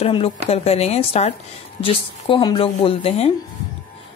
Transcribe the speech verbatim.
chapter हम लोग कल करेंगे स्टार्ट, जिसको हम लोग बोलते हैं